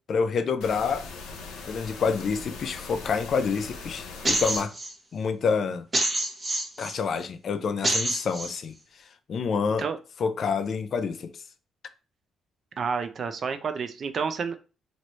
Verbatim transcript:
para eu redobrar treino de quadríceps, focar em quadríceps e tomar muita cartilagem. Eu tô nessa missão, assim. Um ano Então, focado em quadríceps. ah, então é só em quadríceps. Então você